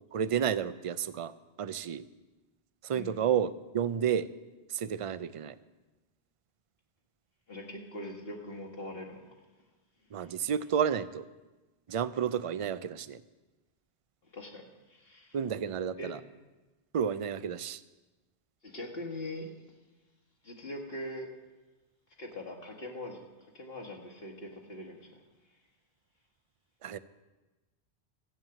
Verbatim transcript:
これ出ないだろってやつとかあるし、そういうのとかを読んで捨てていかないといけない。じゃあ結構実力も問われるのか。まあ実力問われないとジャンプロとかはいないわけだしね。確かに。運だけのあれだったらプロはいないわけだし。逆に実力つけたら賭けマージャン、賭けマージャンで生計立てれるんじゃない？あれ